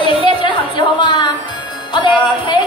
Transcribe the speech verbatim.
你哋想同事好嘛？我哋喺